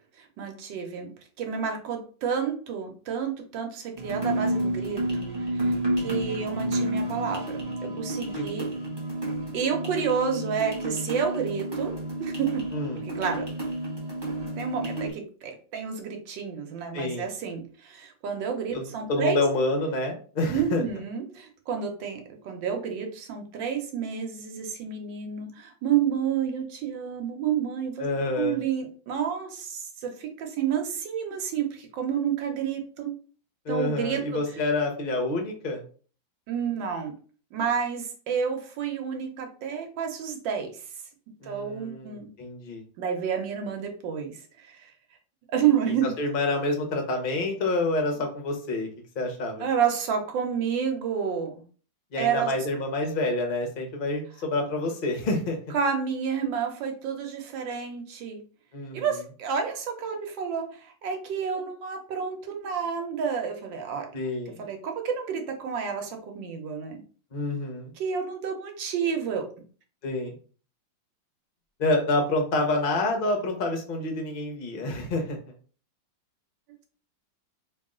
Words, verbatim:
Mantive, porque me marcou tanto, tanto, tanto ser criada à base do grito, que eu mantive minha palavra. Eu consegui e o curioso é que se eu grito, Hum. porque claro, tem um momento aí que tem tem uns gritinhos, né, mas é Sim. assim, quando eu grito To são todo mundo é três humano, né. Uhum. Quando tem quando eu grito são três meses esse menino: "Mamãe eu te amo, mamãe você é tão Aham. lin" nossa, fica assim mansinho, mansinho, porque como eu nunca grito, então o Aham. E grito você era a filha única? Não, mas eu fui única até quase os dez, então, Hum, entendi. daí veio a minha irmã depois. E com a sua irmã era o mesmo tratamento ou era só com você? Que que você achava? Era só comigo, E ainda era mais a s irmã mais velha, né, sempre vai sobrar pra você. Com a minha irmã foi tudo diferente. E você Uhum. olha só o que ela me falou: "É que eu não apronto nada", eu falei: "Olha", eu Sim. falei: "Como que não grita com ela, só comigo, né?". Uhum. "Que eu não dou motivo", eu Sim. Nã não aprontava nada ou aprontava escondido e ninguém via?